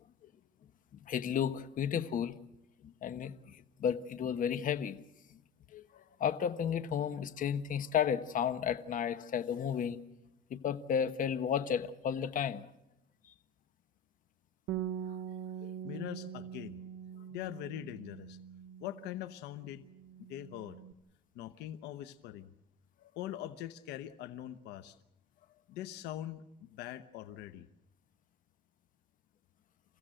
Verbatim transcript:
It looked beautiful, and it, but it was very heavy. After bringing it home, strange things started. Sound at night, shadow moving. People fe- felt watched all the time. Mirrors again. They are very dangerous. What kind of sound did they heard? Knocking or whispering? All objects carry unknown past. They sound bad already.